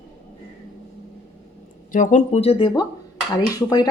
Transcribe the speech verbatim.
যখন পুজো দেব আর এই সুপারিটা